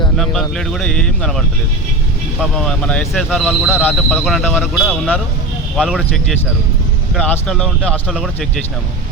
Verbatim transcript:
Number plate కూడా ఏం కనబడతలేదు. పాపం మన ఎస్ఐసార్ వాళ్ళు కూడా రాత్రి పదకొండు గంటల వరకు కూడా ఉన్నారు, వాళ్ళు కూడా చెక్ చేశారు. ఇక్కడ హాస్టల్లో ఉంటే హాస్టల్లో కూడా చెక్ చేసినాము.